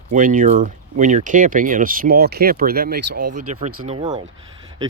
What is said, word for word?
when you're when you're camping in a small camper, that makes all the difference in the world. If